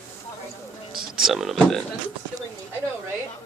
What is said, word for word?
Tsutsama no Beden. I know, right?